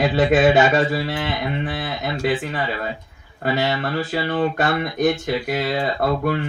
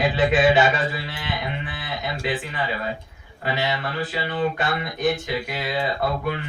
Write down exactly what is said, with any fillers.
એટલે કે ડાઘા જોઈને એમને એમ બેસી ના રહેવાય. અને મનુષ્યનું કામ એ છે કે અવગુણ